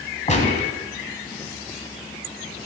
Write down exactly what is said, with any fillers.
(no speech)